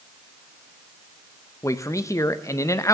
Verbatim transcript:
Wait for me here, and in an